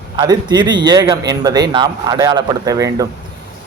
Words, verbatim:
அது திரு ஏகம் என்பதை நாம் அடையாளப்படுத்த வேண்டும்.